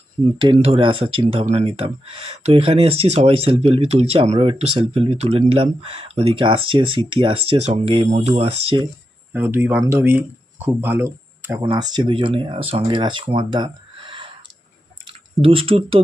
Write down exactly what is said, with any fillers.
Train ধরে আসার চিন্তাভাবনা নিতাম। তো এখানে এসেছি, সবাই সেলফি সেলফি তুলছে, আমরাও একটু সেলফি সেলফি তুলে নিলাম। ওদিকে আসছে স্মৃতি, আসছে সঙ্গে মধু, আসছে দুই বান্ধবী, খুব ভালো। এখন আসছে দুজনে, সঙ্গে রাজকুমার দা। দুষ্টুর তো